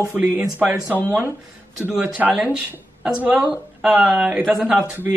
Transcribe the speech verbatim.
hopefully inspire someone to do a challenge as well. Uh, it doesn't have to be